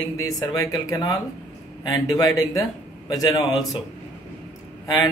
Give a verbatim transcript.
the cervical canal and dividing the vagina also. And